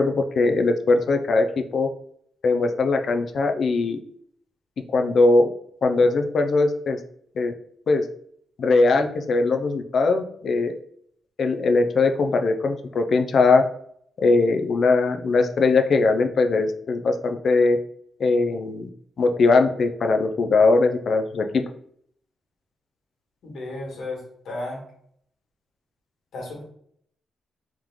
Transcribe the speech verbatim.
porque el esfuerzo de cada equipo se demuestra en la cancha y, y cuando, cuando ese esfuerzo es, es, es, pues, real, que se ven los resultados, eh, el, el hecho de compartir con su propia hinchada eh, una, una estrella que gane, pues es, es bastante eh, motivante para los jugadores y para sus equipos. Ve, o sea, está, está